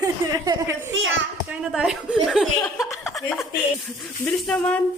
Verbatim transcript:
Kristi ah! Kain na tayo. Kristi! Kristi! Bilis naman!